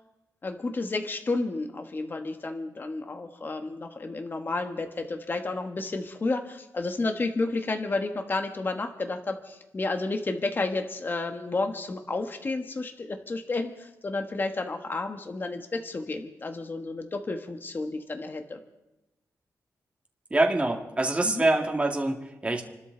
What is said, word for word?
Äh, gute sechs Stunden auf jeden Fall, die ich dann dann auch, ähm, noch im im normalen Bett hätte. Vielleicht auch noch 'n bisschen früher. Also, das sind natürlich Möglichkeiten, über die ich noch gar nicht drüber nachgedacht habe. Mir also nicht den Wecker jetzt, ähm, morgens zum Aufstehen zu st äh, zu stellen, sondern vielleicht dann auch abends, um dann ins Bett zu gehen. Also, so so 'ne Doppelfunktion, die ich dann ja hätte. Ja, genau. Also, das Mhm. wäre einfach mal so 'n ja, ich